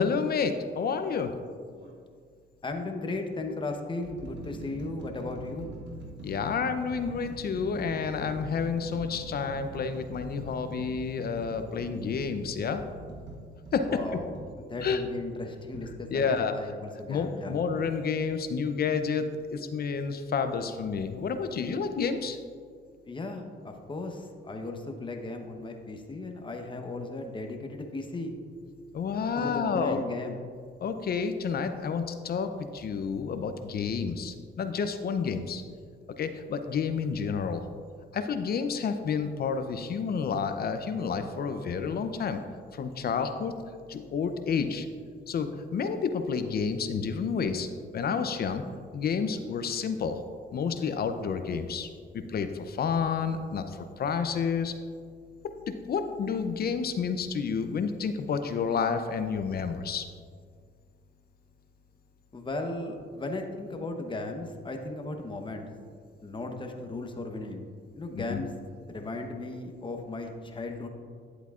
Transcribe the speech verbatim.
Hello, mate. How are you? I'm doing great. Thanks for asking. Good to see you. What about you? Yeah, I'm doing great too, and I'm having so much time playing with my new hobby, uh, playing games. Yeah, Wow, that will be interesting discussion with yeah. uh, once again. Mo- Yeah. modern games, new gadget. It means fabulous for me. What about you? You like games? Yeah, of course. I also play game on my P C and I have also a dedicated P C for the playing Wow. game. Okay, tonight I want to talk with you about games, not just one games, okay, but game in general. I feel games have been part of the human life, uh, human life for a very long time, from childhood to old age. So many people play games in different ways. When I was young, games were simple, mostly outdoor games. We played for fun, not for prizes. What do, what do games means to you when you think about your life and your memories? Well, when I think about games, I think about moments, not just rules or winning. You know, games remind me of my childhood